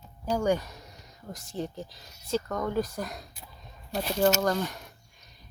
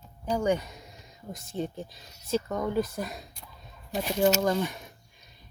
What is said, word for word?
Але ось тільки цікавлюся матеріалами